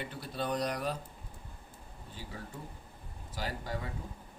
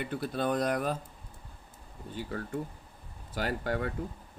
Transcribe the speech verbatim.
to कितना हो जाएगा equal to sine pi by two